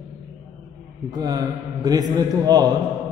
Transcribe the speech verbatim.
ग्रीष्म ऋतु और